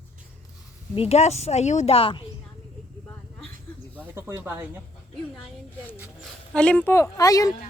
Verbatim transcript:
Bigas, ayuda. Ito po yung bahay nyo? Yun na, yun dyan. Alin po? Ayun.